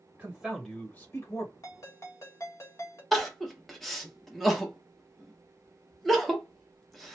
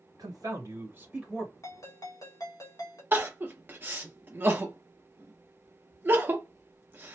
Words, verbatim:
Confound you, speak more. No. No.